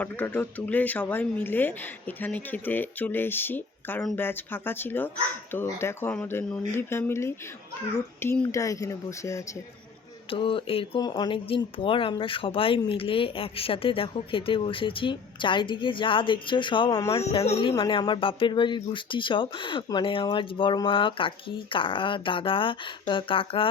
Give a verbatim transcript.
Photo টটো তুলে সবাই মিলে এখানে খেতে চলে এসেছি, কারণ ব্যাচ ফাঁকা ছিল। তো দেখো আমাদের নন্দী ফ্যামিলি পুরো টিমটা এখানে বসে আছে। তো এরকম অনেক দিন পর আমরা সবাই মিলে একসাথে দেখো খেতে বসেছি। চারিদিকে যা দেখছো সব আমার ফ্যামিলি, মানে আমার বাপের বাড়ির গোষ্ঠী সব, মানে আমার বড় মা, কাকি, দাদা, কাকা,